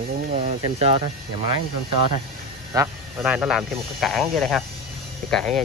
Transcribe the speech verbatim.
cũng xem sơ thôi, nhà máy xem sơ thôi. Đó, ở đây nó làm thêm một cái cảng dưới đây ha, cái cảng